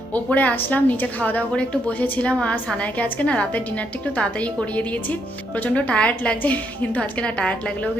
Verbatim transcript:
ওপরে আসলাম, নিচে খাওয়া দাওয়া করে একটু বসেছিলাম। আর সানাইকে আজকে না রাতের ডিনারটা একটু তাড়াতাড়ি করিয়ে দিয়েছি। প্রচণ্ড টায়ার্ড লাগছে, কিন্তু আজকে না টায়ার্ড লাগলেও